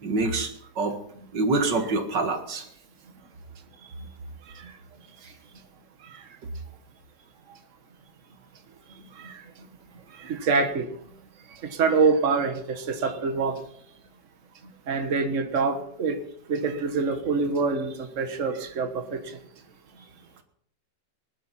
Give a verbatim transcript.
It makes up it wakes up your palate. Exactly. It's not overpowering, just a subtle warmth. And then you top it with a drizzle of olive oil and some fresh herbs, pure perfection.